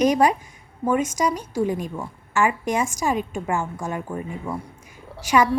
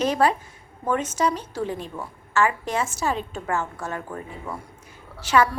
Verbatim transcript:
এইবার মরিচটা আমি তুলে নিব আর পেঁয়াজটা আরেকটু ব্রাউন কালার করে নিব। স্বাদ